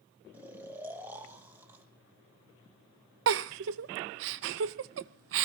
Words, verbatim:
(no speech)